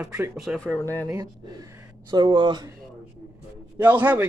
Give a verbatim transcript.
I treat myself every now and then. So, uh, y'all have a